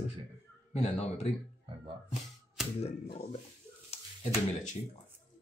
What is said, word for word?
Sì. millenovecento prima. Eh, va. millenovecento. E duemilacinque.